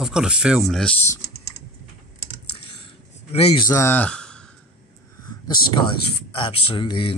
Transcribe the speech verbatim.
I've got to film this. These uh this guy's absolutely